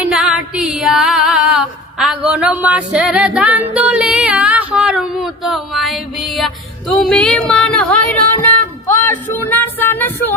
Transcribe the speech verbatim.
নাটিয়া আগন মাসের ধান তুলিয়া হরমু তোমায় বিয়া তুমি মান হইর না ও সোনার সান।